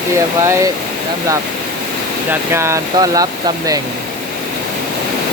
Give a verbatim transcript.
เตรียมไว้สำหรับจัดงานต้อนรับตำแหน่ง